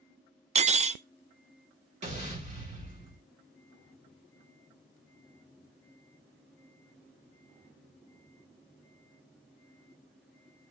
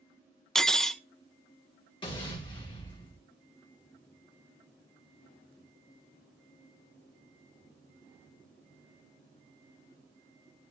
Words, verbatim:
(no speech)